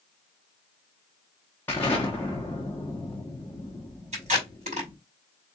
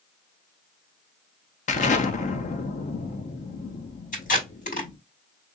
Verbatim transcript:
(no speech)